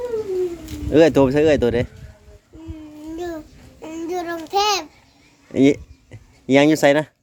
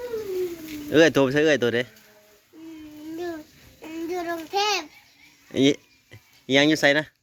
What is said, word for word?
เอ้ยตัวใช่เอ้ยตัวเด้อยู่อยู่กรุงเทพยังอยู่ไสนะ